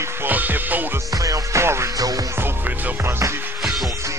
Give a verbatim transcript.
And for the slam foreign nose, open up my shit, you gon' see